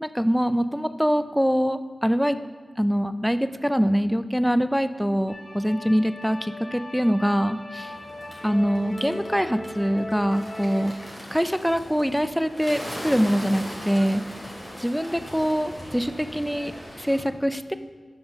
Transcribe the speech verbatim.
なんか、もう、もともと、こう、アルバイあの、来月からのね、医療系のアルバイトを午前中に入れたきっかけっていうのが、あの、ゲーム開発が、こう、会社から、こう、依頼されて作るものじゃなくて、自分で、こう、自主的に制作して